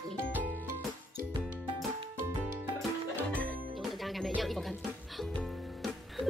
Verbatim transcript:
用的加干贝一样，一口干。